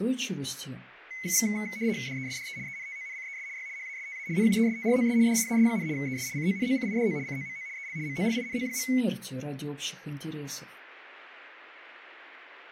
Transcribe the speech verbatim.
устойчивостью и самоотверженностью. Люди упорно не останавливались ни перед голодом, ни даже перед смертью ради общих интересов.